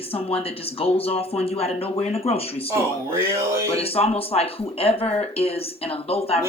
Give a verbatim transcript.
someone that just goes off on you out of nowhere in a grocery store. Oh, really? But it's almost like whoever is in a low vibration